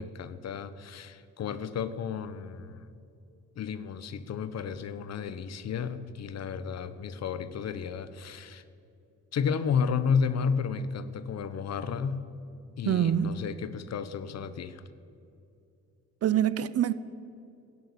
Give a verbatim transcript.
Me encanta comer pescado con limoncito, me parece una delicia y la verdad mis favoritos sería, sé que la mojarra no es de mar, pero me encanta comer mojarra y no Mm, sé qué pescados te gustan a ti. pues mira que me